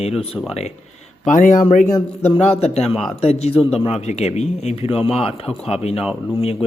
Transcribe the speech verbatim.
လို့ဆိုပါတယ်။ဘာနီယာအမေရိကန်သမ္မတတက်တန်းမှာအသက်ကြီးဆုံးသမ္မတဖြစ်ခဲ့ပြီးအိမ်ဖြူတော်မှာအထောက်ခွာပြီးနောက်လူမြင်